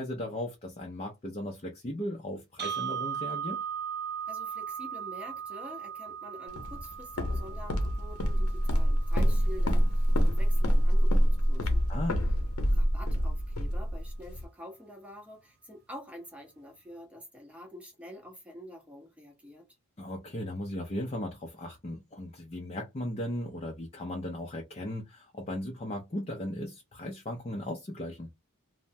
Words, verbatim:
darauf, dass ein Markt besonders flexibel auf Preisänderungen reagiert? Also flexible Märkte erkennt man an kurzfristigen Sonderangeboten, digitalen Preisschildern und wechselnden Angebotskursen. Ah, Rabattaufkleber bei schnell verkaufender Ware sind auch ein Zeichen dafür, dass der Laden schnell auf Veränderungen reagiert. okay, da muss ich auf jeden Fall mal drauf achten. Und wie merkt man denn oder wie kann man denn auch erkennen, ob ein Supermarkt gut darin ist, Preisschwankungen auszugleichen?